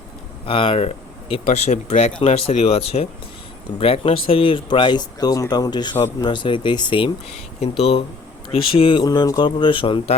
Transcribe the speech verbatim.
আর এপাশে ব্র্যাক নার্সারিও আছে। তো ব্র্যাক নার্সারির প্রাইস তো মোটামুটি সব নার্সারিতেই সেম, কিন্তু কৃষি উন্নয়ন কর্পোরেশন তার